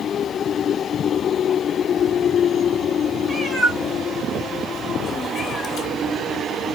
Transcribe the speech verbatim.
(no speech)